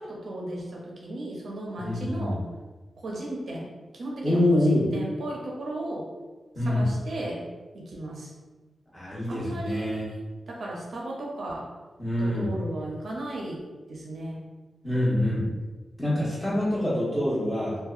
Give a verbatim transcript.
と遠出した時に、そのうんう町のん。個人店、基本的おには個人お。店っぽいところを探しうん。て行きます。あ、いいですあんまね。り、だからスタバとかうドトーん。ルは行かないですね。うんうん。なんかスタバとかドトールは